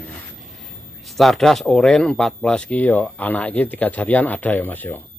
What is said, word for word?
Stardust Orange empat belas ki yo, anak iki tiga jarian ada ya Mas yo.